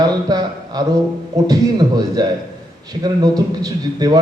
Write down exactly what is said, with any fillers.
খেয়ালটা আরো কঠিন হয়ে যায়, সেখানে নতুন কিছু দেওয়া